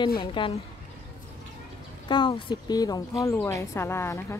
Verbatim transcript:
เป็นเหมือนกันเก้าสิบปีหลวงพ่อรวยศาลานะคะ